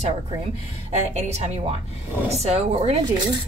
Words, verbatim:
sour cream uh, anytime you want. So what we're gonna do